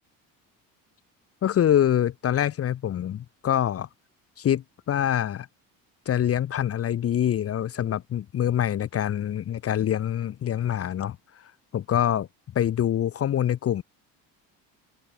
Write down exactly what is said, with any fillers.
ก็คือตอนแรกใช่ไหมผมก็คิดว่าจะเลี้ยงพันธุ์อะไรดีแล้วสำหรับมือใหม่ในการในการเลี้ยงเลี้ยงหมาเนาะผมก็ไปดูข้อมูลในกลุ่ม